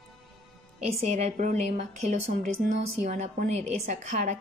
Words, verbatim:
Ese era el problema, que los hombres no se iban a poner esa cara